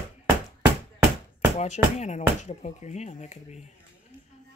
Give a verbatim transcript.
Watch your hand. I don't want you to poke your hand. That could be...